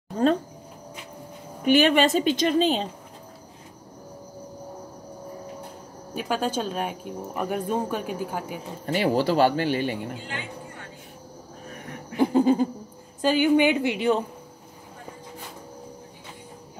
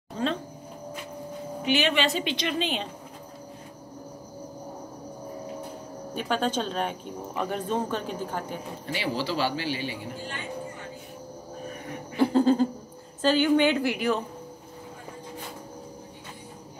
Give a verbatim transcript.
ना, क्लियर वैसे पिक्चर नहीं है, ये पता चल रहा है कि वो अगर जूम करके दिखाते हैं तो नहीं, वो तो बाद में ले लेंगे ना। Sir you made video,